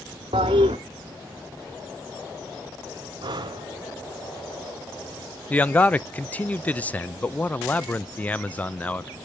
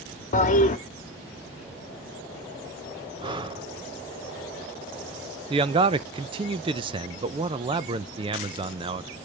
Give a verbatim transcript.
The Angara continued to descend, but what a labyrinth the Amazon now